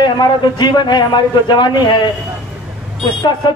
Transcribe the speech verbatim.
हमारा जो जीवन है, हमारी जो जवानी है, उसका